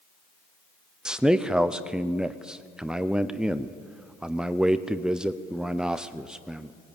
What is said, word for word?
Snake House came next, and I went in, on my way to visit the rhinoceros family.